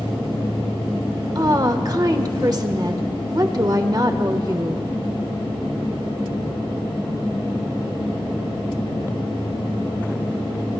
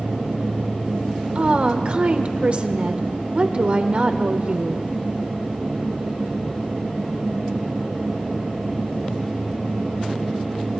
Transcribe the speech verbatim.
Ah, kind personette, what do I not owe you?